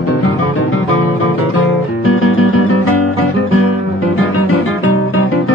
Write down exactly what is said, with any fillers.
(no speech)